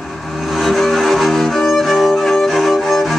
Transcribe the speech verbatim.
(no speech)